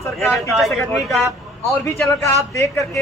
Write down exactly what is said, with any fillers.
सरकार teachers academy का और भी चैनल का आप देख करके